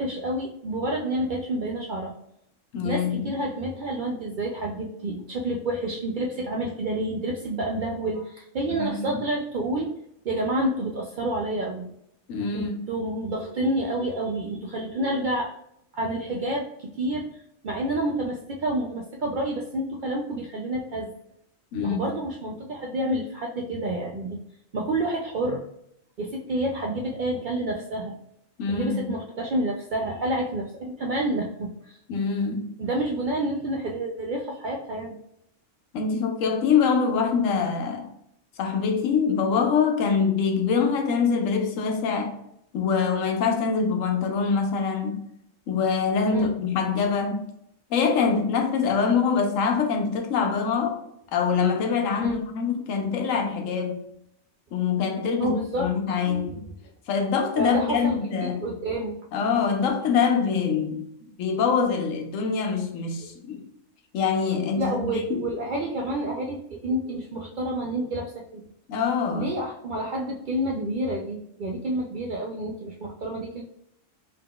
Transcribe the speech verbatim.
وحش قوي بمجرد ان هي ما كانتش مبينه شعرها. ناس ياه! كتير هاجمتها اللي هو انت ازاي اتحجبتي، انت شكلك وحش، انت لبسك عامل كده ليه، انت لبسك بقى ملون. هي نفسها إمم، طلعت تقول يا جماعه انتوا بتاثروا عليا قوي، إمم، انتوا مضغطيني قوي قوي، انتوا خليتوني ارجع عن الحجاب كتير، مع ان انا متمسكه ومتمسكه برايي، بس انتوا كلامكم بيخليني اتهز. ما هو إمم، برضه مش منطقي حد يعمل في حد كده يعني. ما كل واحد حر. يا ستي هي اتحجبت ايا كان لنفسها، لبست إمم، محتشم لنفسها، قلعت نفسها، انت مالنا؟ إمم. ده مش بناء ان انت نلفها في حياتها يعني. أنتِ فكّرتيني برضه بواحدة صاحبتي باباها كان بيجبرها تنزل بلبس واسع و وما ينفعش تنزل ببنطلون مثلًا ولازم تبقى مم. محجبة. هي كانت بتنفّذ أوامره بس عارفة كانت بتطلع برّه أو لمّا تبعد عنه مم. يعني كانت بتقلع الحجاب وكانت بتلبس هو بالظبط. بنطلونات عادي. فالضغط ده ده ده حصل بجد كتير قدامي. آه، الضغط ده بي بيبوّظ ال الدنيا مش مش يعني أنتِ لا وال... فاهماني؟ والاهالي كمان اهالي انت مش محترمه ان انت لابسه كده. آه. ليه احكم على حد بكلمه كبيره دي؟ يعني دي كلمه كبيره قوي ان انت مش محترمه، دي كلمه.